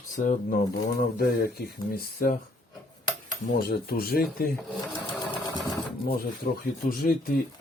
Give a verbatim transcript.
все одно, бо воно в деяких місцях може тужити, може трохи тужити